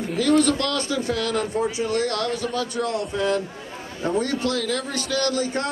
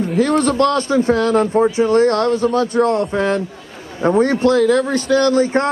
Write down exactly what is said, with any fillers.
He was a Boston fan, unfortunately. I was a Montreal fan. And we played every Stanley Cup.